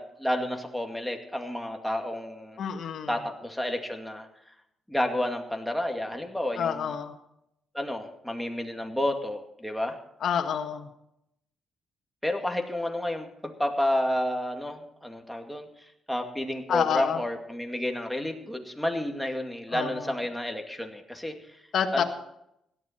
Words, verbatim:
Lalo na sa COMELEC ang mga taong Mm. tatakbo sa eleksyon na gagawa ng pandaraya, halimbawa yung Oo. ano, mamimili ng boto, 'di ba? Oo. Pero kahit yung ano nga, yung pagpapa-ano, anong tawag dun, ah, feeding program Oo. or pamimigay ng relief goods, mali na yun, eh, lalo na sa Oo. ngayon na eleksyon, eh. Kasi, Totoo. at